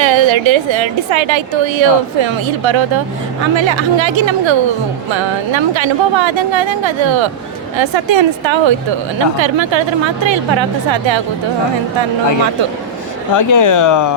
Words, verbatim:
Decide ಆಯಿತು ಇಲ್ಲಿ ಬರೋದು. ಆಮೇಲೆ ಹಾಗಾಗಿ ನಮ್ಗೆ ನಮ್ಗೆ ಅನುಭವ ಆದಂಗೆ ಆದಂಗೆ ಅದು ಸತ್ಯ ಅನ್ನಿಸ್ತಾ ಹೋಯಿತು. ನಮ್ಮ ಕರ್ಮ ಕಳೆದ್ರೆ ಮಾತ್ರ ಇಲ್ಲಿ ಬರೋಕ್ಕೆ ಸಾಧ್ಯ ಆಗೋದು ಅಂತ ಅನ್ನೋ ಮಾತು. ಹಾಗೆ